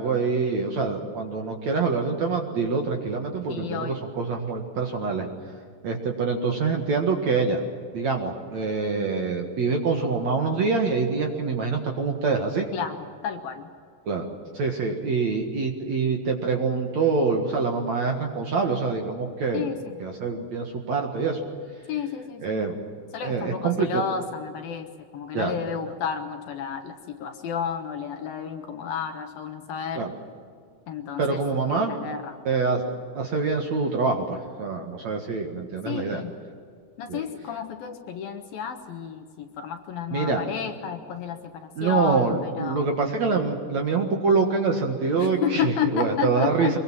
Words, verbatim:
y, o sea, cuando no quieres hablar de un tema, dilo tranquilamente porque Sí, entiendo que obvio. son cosas muy personales. Este, pero entonces entiendo que ella, digamos, eh, vive con su mamá unos días y hay días que me imagino está con ustedes, ¿así? Claro, tal cual. Claro, sí, sí. Y, y, y te pregunto, o sea, la mamá es responsable, o sea, digamos que, Sí, sí. que hace bien su parte y eso. Sí, sí, sí, sí. Eh, Solo que está un eh, es poco complicado. celosa, me parece, como que no le Ya, debe gustar mucho la, la situación o le, la debe incomodar, vaya uno a saber. claro. Pero Entonces como es como una mamá, guerra. eh, hace hace bien su trabajo, pues. O sea, no sé si me entiendes la idea. Sí. No sé si- cómo fue tu experiencia, si, si formaste una nueva Mira, pareja después de la separación, no, lo pero que pasa es que la, la mía es un poco loca en el sentido de que, bueno, te va a dar risa.